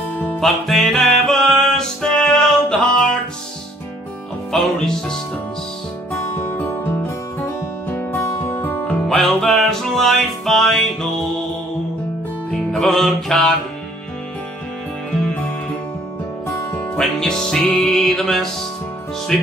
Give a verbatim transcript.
but they never stilled the hearts of our resistance. And while there's life, I know they never can. When you see the mist sweep